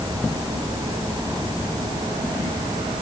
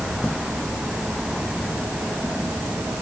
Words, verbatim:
(no speech)